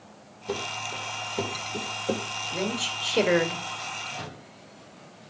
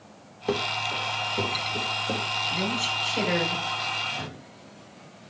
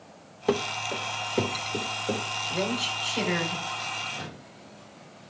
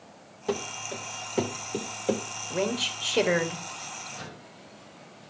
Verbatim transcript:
Gente, que cheiro.